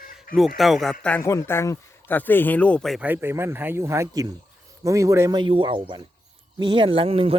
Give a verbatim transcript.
ลูกเต้ากับต่างคนต่างตาเซ่เฮโร่ไปไผไปมันหาอยู่หากินบ่มีผู้ใดมาอยู่เอาบัดมีเฮียนหลังนึง